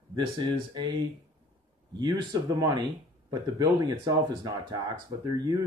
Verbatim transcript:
This is a use of the money, but the building itself is not taxed, but they're used